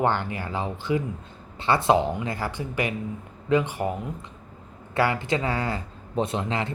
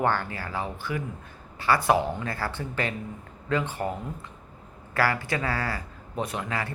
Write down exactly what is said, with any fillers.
เมื่อวานเนี่ยเราขึ้นพาร์ทสองนะครับซึ่งเป็นเรื่องของการพิจารณาบทสนทนาที่